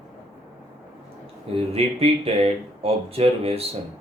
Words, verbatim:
repeated observation.